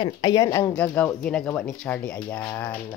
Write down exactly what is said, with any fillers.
Ayan ang gagaw ginagawa ni Charlie. Ayan.